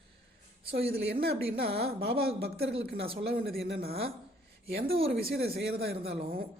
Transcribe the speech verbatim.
so இதில் என்ன அப்படின்னா, பாபா பக்தர்களுக்கு நான் சொல்ல வேண்டியது என்னென்னா, எந்த ஒரு விஷயத்தை செய்கிறதா இருந்தாலும்